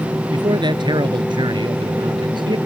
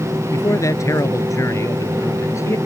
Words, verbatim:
Before that terrible journey over the mountains, he had